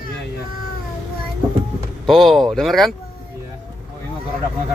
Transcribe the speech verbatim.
Iya, iya. Tuh, dengar kan? Iya. Oh, ini produk